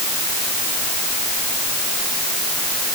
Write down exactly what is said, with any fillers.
(no speech)